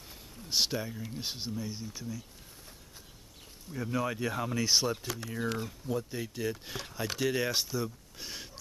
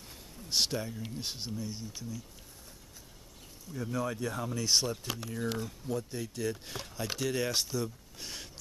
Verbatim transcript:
staggering. This is amazing to me. We have no idea how many slept in here or what they did. I did ask the